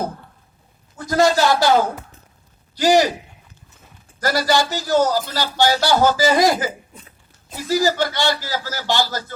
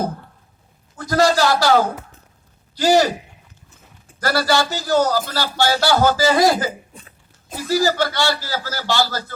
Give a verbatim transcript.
पूछना चाहता हूँ कि जनजाति जो अपना पैदा होते हैं किसी भी प्रकार के अपने बाल बच्चों